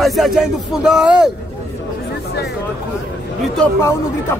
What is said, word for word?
Rapaziadinha do fundão, ei! Gritou pau, não grita